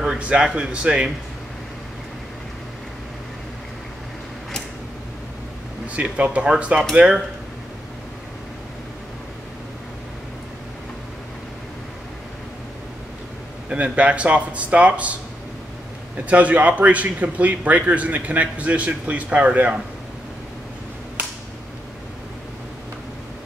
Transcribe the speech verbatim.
are exactly the same. You see it felt the hard stop there. And then backs off and stops. It tells you operation complete, breakers in the connect position, please power down.